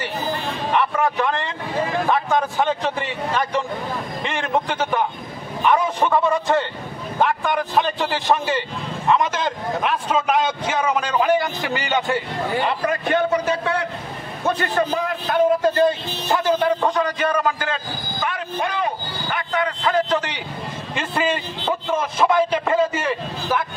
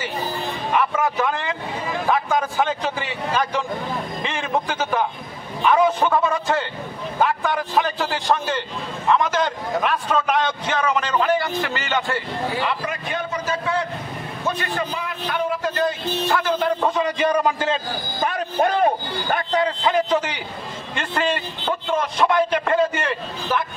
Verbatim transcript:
আপনারা জানেন ডাক্তার সালেক চৌধুরী একজন বীর মুক্তিযোদ্ধা। আরো সুখবর হচ্ছে ডাক্তার সালেক চৌধুরীর সঙ্গে আমাদের রাষ্ট্রনায়ক জিয়া রহমানের অনেকাংশে মিল আছে। আপনারা খেয়াল করে দেখবেন পঁচিশে মার্চ কালো রাতে যে স্বাধীনতার ঘোষণা জিয়া রহমান দিলেন, তারপরেও ডাক্তার সালেক চৌধুরী স্ত্রী পুত্র সবাইকে ফেলে দিয়ে